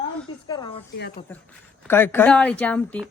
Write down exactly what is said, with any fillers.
आमटीच करावं वाटते आता तर. काय काय डाळीची आमटी.